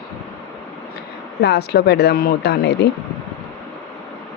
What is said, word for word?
లాస్ట్లో పెడదాం మూత అనేది.